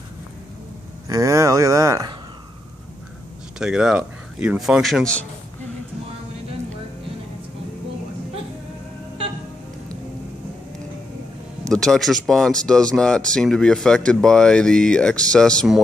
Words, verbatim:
Yeah, look at that. Let's take it out. Even functions. Maybe tomorrow when it doesn't work, then it's going to The touch response does not seem to be affected by the excess moisture.